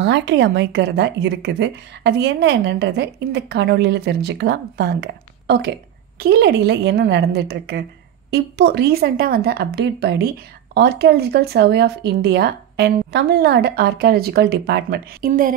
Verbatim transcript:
மாற்றி அமைக்கிறதா இருக்குது. அது என்ன என்னன்றதை இந்த காணொலியில் தெரிஞ்சுக்கலாம் வாங்க. ஓகே, கீழடியில் என்ன நடந்துகிட்ருக்கு? இப்போது ரீசெண்டாக வந்த அப்டேட் படி archaeological survey of India and Tamil Nadu archaeological department இந்த